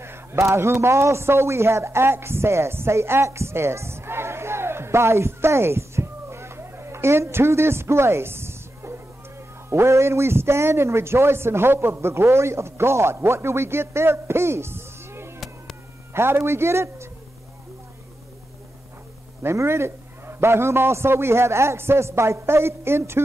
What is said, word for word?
by whom also we have access, say access, by faith into this grace, wherein we stand and rejoice in hope of the glory of God. What do we get there? Peace. How do we get it? Let me read it. By whom also we have access by faith into